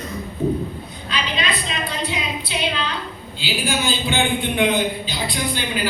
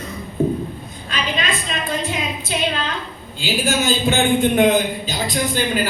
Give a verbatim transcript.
అవినాష్ నాకు కొంచెం హెల్ప్ చేయవా? ఏంటిదమ్మా ఇప్పుడు అడుగుతున్నా? యాక్షన్స్ ఏమి? నేను